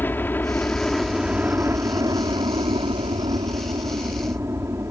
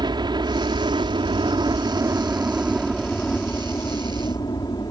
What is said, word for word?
(no speech)